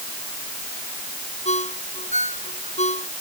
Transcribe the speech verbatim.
(no speech)